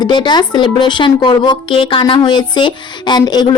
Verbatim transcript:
বার্থডেটা celebration করব, cake আনা হয়েছে অ্যান্ড এগুলো